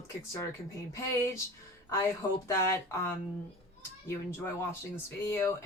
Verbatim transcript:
Kickstarter campaign page. I hope that um, you enjoy watching this video.